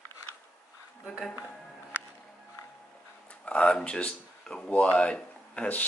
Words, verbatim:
Look at that. I'm just what? That's